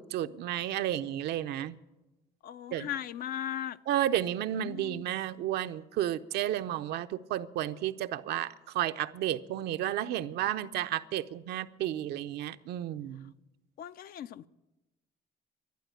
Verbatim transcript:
จุดไหม อะไรอย่างงี้เลยนะ โอ้ เดี๋ยว High มาก เออ เดี๋ยวนี้มัน อืมันดีม มากอ้วน คือเจ๊เลยมองว่าทุกคนควรที่จะแบบว่าคอยอัปเดตพวกนี้ด้วย แล้วเห็นว่ามันจะอัปเดตทุก ห้า ปี อะไรเงี้ย อืม อ้วนก็เห็นสม